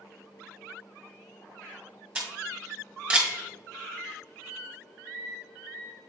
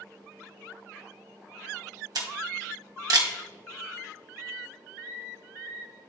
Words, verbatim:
(no speech)